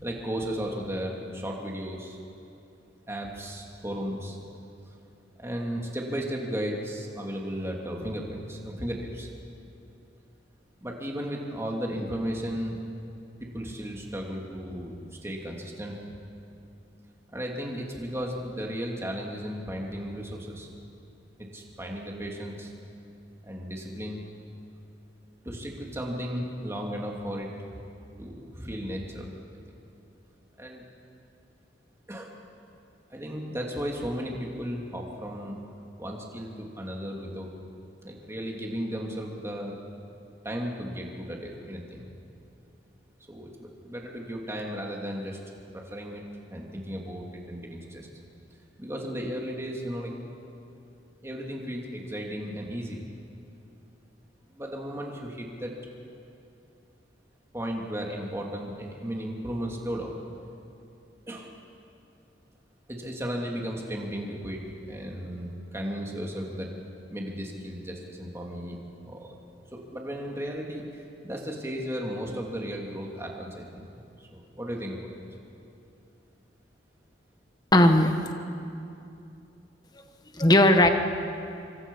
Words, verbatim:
Like courses also there, short videos, apps, forums, and step-by-step guides available at our fingerprints, uh, fingertips. But even with all that information, people still struggle to stay consistent. And I think it's because the real challenge isn't finding resources, it's finding the patience and discipline to stick with something long enough for it to feel natural, I think. And I think that's why so many people hop from one skill to another without like really giving themselves the time to get good at it- anything. So it's bet- better to give time rather than just preferring it and thinking about it and getting stressed. Because in the early days, you know, like everything feels exciting and easy. But the moment you hit that point where important, I mean, improvements slow down, it, it suddenly becomes tempting to quit and convince yourself that maybe this skill just isn't for me. Or so, but when in reality, that's the stage where most of the real growth happens. I think. So, what do you think about it? Um, you're right.